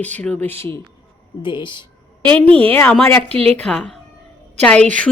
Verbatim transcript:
বেশিরও বেশি দেশ। এ নিয়ে আমার একটি লেখা চাই